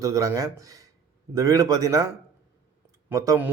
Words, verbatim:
கொடுத்துருக்குறாங்க. இந்த வீடு பார்த்திங்கன்னா மொத்தம்